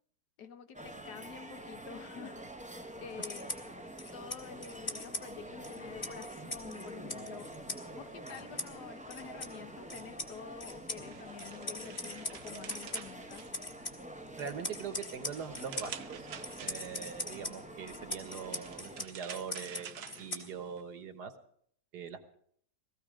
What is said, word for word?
Es como que te cambia un poquito eh, todos los proyectos de decoración, por ejemplo. ¿Vos qué tal con, lo- con las herramientas? ¿Tenés todo o querés también invertir un poco más en herramientas? Realmente creo que tengo los, los básicos, eh, digamos que serían los destornilladores, martillo y demás. Eh, las